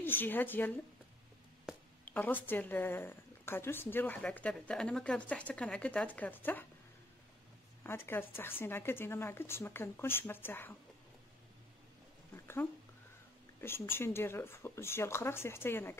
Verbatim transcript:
الجهه ديال الراس ديال القادوس ندير واحد العقده. بعدا انا ما كنرتاح حتى كنعقد عاد كنرتاح عاد كنرتاح خصني نعقد. الا ما عقدتش ما كنكونش مرتاحه هكا. باش نمشي ندير فوق الجهه الاخرى خصني حتى هي نعقد.